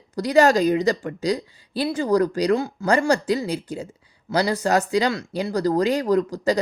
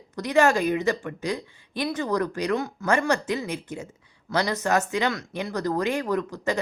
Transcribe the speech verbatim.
புதிதாக எழுதப்பட்டு இன்று ஒரு பெரும் மர்மத்தில் நிற்கிறது. மனு சாஸ்திரம் என்பது ஒரே ஒரு புத்தக